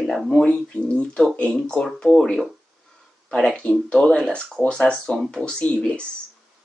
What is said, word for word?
el amor infinito e incorpóreo, para quien todas las cosas son posibles.